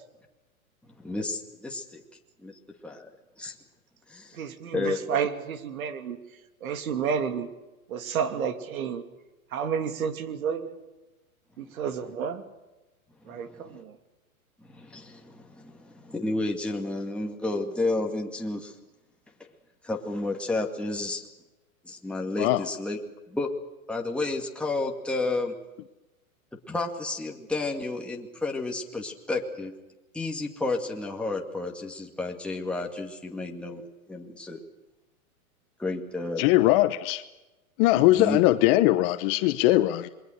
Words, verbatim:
Mystic, mystified. His previous fight, his humanity, his humanity was something that came how many centuries later? Because of what? Right, come on. Anyway, gentlemen, I'm gonna go delve into a couple more chapters. This is my latest wow. late book. By the way, it's called uh, The Prophecy of Daniel in Preterist Perspective. Easy parts and the hard parts. This is by Jay Rogers. You may know him. It's a great... Uh, Jay Rogers? No, who's that? I know Daniel Rogers. Who's Jay Rogers?